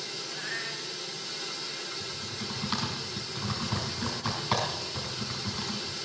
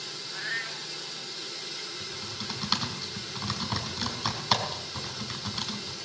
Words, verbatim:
(no speech)